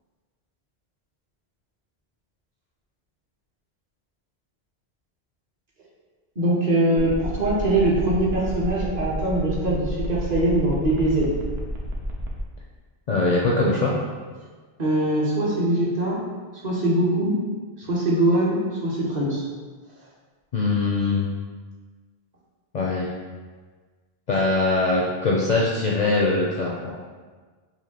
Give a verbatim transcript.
Donc, euh, pour toi, quel est le premier personnage à atteindre le stade de Super Saiyan dans D B Z? Il y a quoi comme choix? Euh, soit c'est Vegeta, soit c'est Goku, soit c'est Gohan, soit c'est Trunks. Hmm, ouais. Bah, comme ça, je dirais euh, clairement.